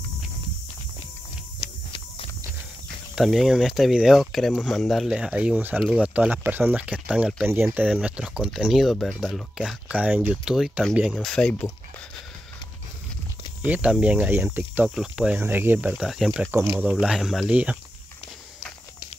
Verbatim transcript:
También en este video queremos mandarles ahí un saludo a todas las personas que están al pendiente de nuestros contenidos, ¿verdad? Los que acá en YouTube y también en Facebook. Y también ahí en TikTok los pueden seguir, ¿verdad? Siempre como Doblajes Malía.